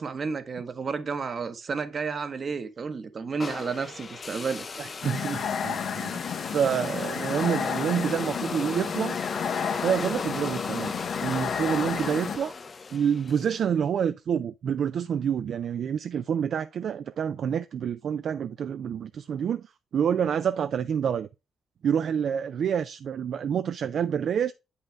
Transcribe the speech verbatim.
اسمع منك يعني، ده اخبار الجامعه السنه الجايه هعمل ايه؟ قول لي طمني على نفسي ومستقبلي. فالمهم اللينك ده المفروض يطلع، هو جرب البروجكت كمان المفروض اللينك ده يطلع البوزيشن اللي هو يطلبه بالبلوتوث موديول. يعني يمسك الفون بتاعك كده، انت بتعمل كونكت بالفون بتاعك بالبلوتوث موديول ويقول له انا عايز اطلع ثلاثين درجه، يروح الريش الموتور شغال بالريش